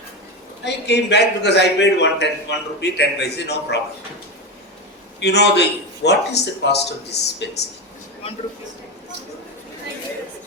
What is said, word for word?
I came back because I paid one, ten, one rupee, ten paise, no problem. You know the what is the cost of this pencil? One rupee.